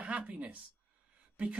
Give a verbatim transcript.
happiness. Because